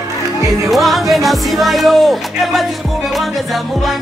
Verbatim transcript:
Ene wange nasibayo, eba tikube wange za mubani.